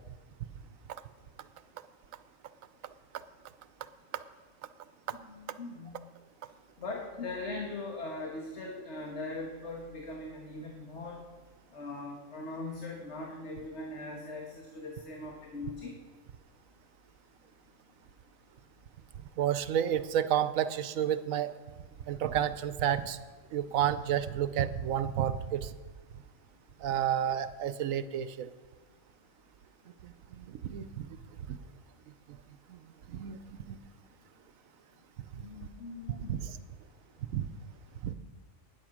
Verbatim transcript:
But the alien to uh, digital uh, divide becoming an even more uh, pronounced. Not everyone has access to the same opportunity. Mostly, it's a complex issue with my interconnection facts. You can't just look at one part. It's uh, isolation.